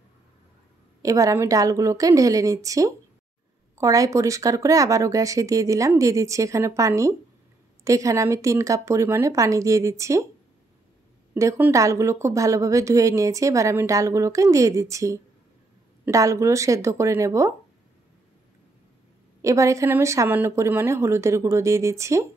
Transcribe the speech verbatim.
এবার আমি ডালগুলোকে ঢেলে নিচ্ছি। কড়াই পরিষ্কার করে আবারও গ্যাসে দিয়ে দিলাম। দিয়ে দিচ্ছি এখানে পানি। তো এখানে আমি তিন কাপ পরিমাণে পানি দিয়ে দিচ্ছি। দেখুন ডালগুলো খুব ভালোভাবে ধুয়ে নিয়েছি। এবার আমি ডালগুলোকে দিয়ে দিচ্ছি। ডালগুলো সেদ্ধ করে নেব। এবার এখানে আমি সামান্য পরিমাণে হলুদের গুঁড়ো দিয়ে দিচ্ছি।